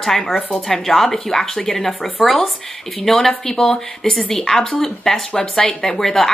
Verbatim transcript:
time or a full-time job if you actually get enough referrals. If you know enough people, this is the absolute best website that where the